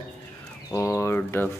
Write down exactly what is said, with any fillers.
और द